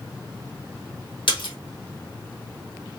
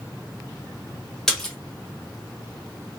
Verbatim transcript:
(no speech)